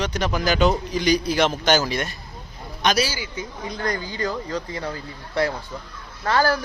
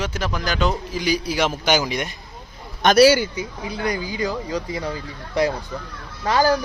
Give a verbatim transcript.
ಇವತ್ತಿನ ಪಂದ್ಯಾಟವು ಇಲ್ಲಿ ಈಗ ಮುಕ್ತಾಯಗೊಂಡಿದೆ. ಅದೇ ರೀತಿ ಇಲ್ಲಿನ ವಿಡಿಯೋ ಇವತ್ತಿಗೆ ನಾವು ಇಲ್ಲಿ ಮುಕ್ತಾಯ ಮಾಡಿಸುವ. ನಾಳೆ ಒಂದು